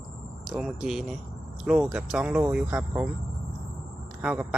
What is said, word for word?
ตัวเมื่อกี้นี่โลกับสองโลอยู่ครับผมเท่ากับ